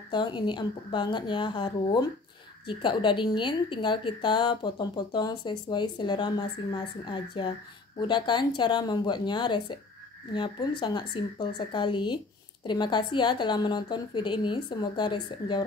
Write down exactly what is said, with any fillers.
matang. Ini empuk banget ya, harum. Jika udah dingin, tinggal kita potong-potong sesuai selera masing-masing aja. Mudah kan cara membuatnya, resepnya pun sangat simpel sekali. Terima kasih ya telah menonton video ini. Semoga resep menjawab